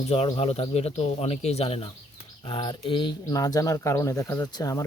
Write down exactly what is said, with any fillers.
জ্বর ভালো থাকবে, এটা তো অনেকেই জানে না। আর এই না জানার কারণে দেখা যাচ্ছে আমার